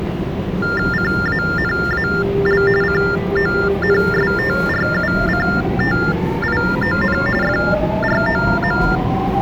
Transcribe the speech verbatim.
(no speech)